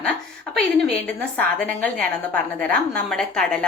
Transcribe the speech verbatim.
അപ്പൊ ഇതിന് വേണ്ടുന്ന സാധനങ്ങൾ ഞാനൊന്ന് പറഞ്ഞു തരാം. നമ്മുടെ കടല